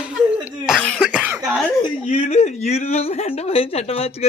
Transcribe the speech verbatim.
కాదు ఈడు ఈడు ప్యాంటు పోయి చట్ట మార్చుకొని